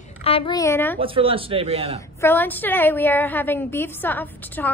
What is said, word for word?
I'm Brianna. What's for lunch today, Brianna? For lunch today, we are having beef soft taco.